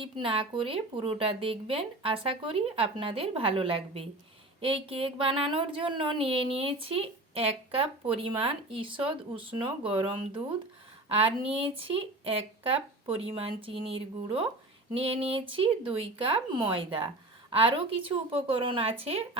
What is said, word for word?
Skip না করে পুরোটা দেখবেন, আশা করি আপনাদের ভালো লাগবে। এই কেক বানানোর জন্য নিয়ে নিয়েছি এক কাপ পরিমাণ ঈষৎ উষ্ণ গরম দুধ, আর নিয়েছি এক কাপ পরিমাণ চিনির গুঁড়ো, নিয়ে নিয়েছি দুই কাপ ময়দা। আরও কিছু উপকরণ আছে,